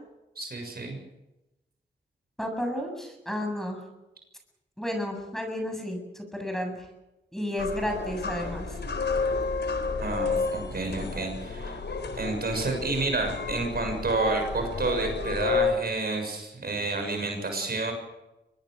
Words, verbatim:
Sì, sì. Papa Roach, ah, no. Bueno, alguien así, súper grande. Y es gratis además. Ah, ok, ok. Entonces, y mira, en cuanto al costo de hospedajes, eh, alimentación,